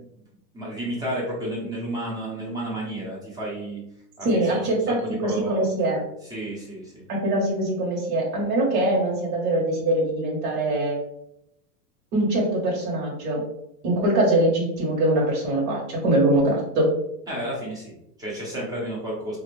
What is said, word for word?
Ma limitare proprio nel nell'umana nell'umana maniera, ti fai Sì, amici con un sacco accettarsi di così come si è. colonna sì, sì, sì. Accettarsi così come si è, a meno che non si ha davvero il desiderio di diventare un certo personaggio. In quel caso è legittimo che una persona lo faccia, come l'uomo gatto. Eh, alla fine sì, cioè c'è sempre almeno qualcos